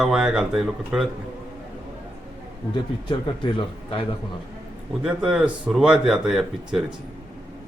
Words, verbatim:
वाया घालताय लोक कळत नाही. उद्या पिक्चर का ट्रेलर काय दाखवणार? उद्या तर सुरुवात आहे आता या पिक्चरची.